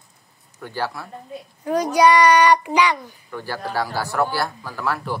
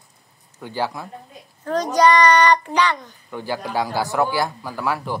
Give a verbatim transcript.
Rujak kan? Rujak kedang. Rujak kedang gasrok ya teman-teman tuh.